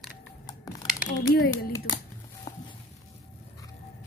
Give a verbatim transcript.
heavy হৈ গলি তো